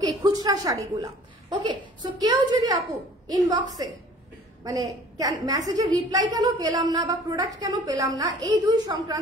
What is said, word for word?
এই খুচরা শাড়িগুলা। ওকে, সো কেউ যদি আপু ইনবক্সে মানে মেসেজের রিপ্লাই কেন পেলাম না বা প্রোডাক্ট কেন পেলাম না, এই দুই সংক্রান্ত